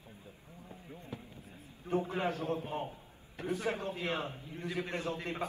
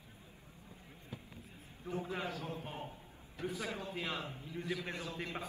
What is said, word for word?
Donc là, je reprends. Le cinquante et un, il nous est présenté par